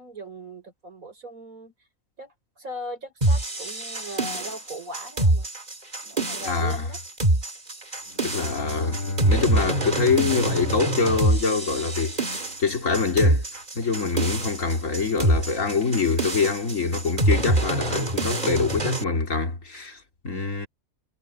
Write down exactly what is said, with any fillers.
dùng thực phẩm bổ sung chất xơ, chất sắt cũng như là rau củ quả đấy không ạ? À, tức là nói chung là tôi thấy như vậy tốt cho cho gọi là việc cho sức khỏe mình chứ. Nói chung mình cũng không cần phải gọi là phải ăn uống nhiều, đôi khi ăn uống nhiều nó cũng chưa chắc là đã cung cấp đầy đủ cái chất mình cần. Uhm.